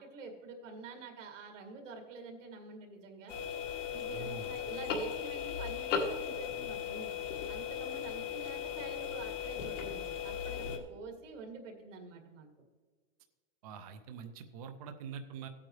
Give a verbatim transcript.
మార్కెట్‌లో ఎప్పుడు కొన్నా నాకు ఆ రంగు దొరకలేదంటే నమ్మండి నిజంగా. ఇలా వేసిన వెంటనే పది నిమిషాల్లో చింపేస్తుంది మా పిన్ని. అంత గమ్మత్తు అన్ని మిరపకాయలు అక్కడే కోసింది. అప్పటికప్పుడు కోసి వండి పెట్టిందనమాట మాకు. ఆహా! అయితే మంచి కూర కూడా తిన్నట్టున్నారు.